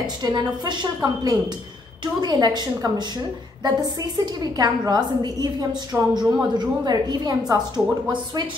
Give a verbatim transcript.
in an official complaint to the Election Commission that the C C T V cameras in the E V M strong room, or the room where E V Ms are stored, was switched